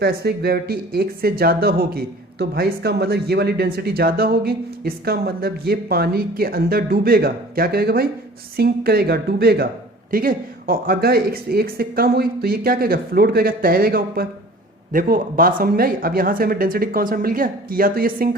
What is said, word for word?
Specific gravity एक से ज़्यादा होगी तो भाई इसका मतलब ये वाली डेंसिटी ज़्यादा होगी, इसका मतलब ये पानी के अंदर डूबेगा। क्या करेगा भाई? सिंक करेगा, डूबेगा, ठीक है। और अगर एक, एक से कम हुई तो ये क्या करेगा? फ्लोट करेगा, तैरेगा ऊपर। देखो बात समझ में आई। अब यहाँ से हमें डेंसिटी कॉन्स्टेंट मिल गया कि या तो ये सिंक